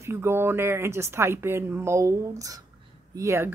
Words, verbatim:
If you go on there and just type in molds, yeah,